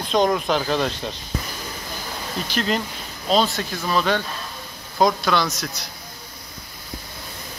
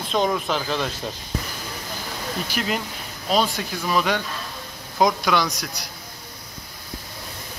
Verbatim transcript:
olursa arkadaşlar iki bin on sekiz model Ford Transit